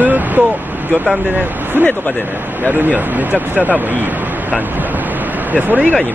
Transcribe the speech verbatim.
ずっと魚探でね、船とかでね、やるにはめちゃくちゃ多分いい感じだ。で、それ以外に